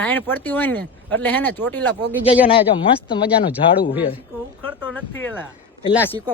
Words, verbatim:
આયણ પડતી હોય ને એટલે હે ને ચોટીલા પોગી જજો ને જો મસ્ત મજાનું ઝાડું છે. સિક્કો ઉખડતો નથી એલા એલા સિક્કો